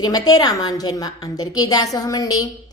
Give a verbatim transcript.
శ్రీమతే రామానుజన్మ. అందరికీ దాసోహమండి.